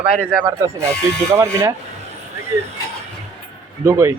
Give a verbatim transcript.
বাইরে যা পারতেছি না, তুই ঢুকা পারবি না? ঢুকোই